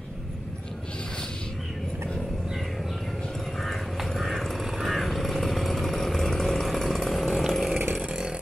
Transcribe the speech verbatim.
(no speech)